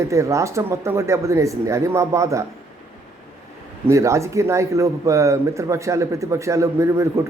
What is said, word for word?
అయితే రాష్ట్రం మొత్తం కూడా దెబ్బతినేసింది. అది మా బాధ. మీ రాజకీయ నాయకులు, మిత్రపక్షాలు, ప్రతిపక్షాలు మీరు మీరు కొట్టు